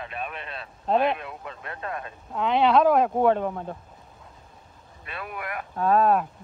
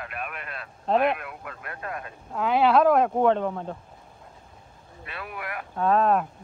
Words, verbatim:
હવે ઉપર બેઠા હે અહીંયા હારો હે કુવાડવામાં તો એવું હે હા